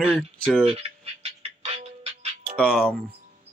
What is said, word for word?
to um